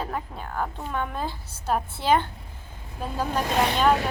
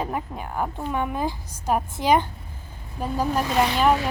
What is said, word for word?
Jednak nie, a tu mamy stację. Będą nagrania